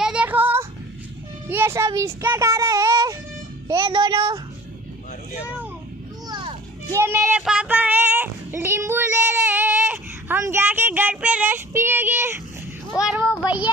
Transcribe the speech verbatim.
ये देखो ये सब इसका खा रहे हैं ये दोनों। ये मेरे पापा है, नींबू ले रहे हैं। हम जाके घर पे रस पिएंगे और वो भैया